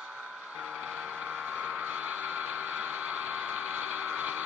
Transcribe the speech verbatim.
(no speech)